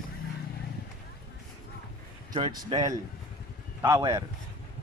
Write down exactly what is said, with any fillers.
Church Bell Tower.